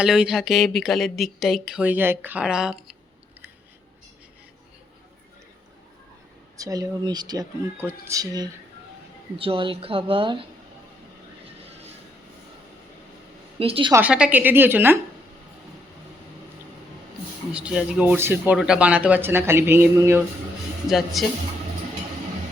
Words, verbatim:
ভালোই থাকে, বিকালের দিকটাই হয়ে যায় খারাপ। চলো মিষ্টি এখন করছে জল খাবার। মিষ্টি শশাটা কেটে দিয়েছো না? মিষ্টি আজকে ওটসের পরোটা বানাতে পারছে না, খালি ভেঙে ভেঙে যাচ্ছে।